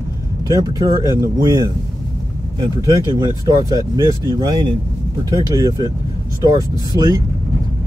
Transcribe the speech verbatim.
Temperature and the wind, and particularly when it starts that misty raining, particularly if it starts to sleet,